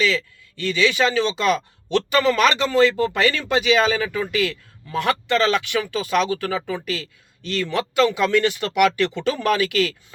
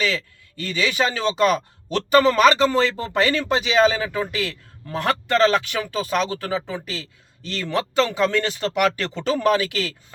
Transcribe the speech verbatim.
కాబట్టే ఈ దేశాన్ని ఒక ఉత్తమ మార్గం వైపు పయనింపజేయాలనేటువంటి మహత్తర లక్ష్యంతో సాగుతున్నటువంటి ఈ మొత్తం కమ్యూనిస్టు పార్టీ కుటుంబానికి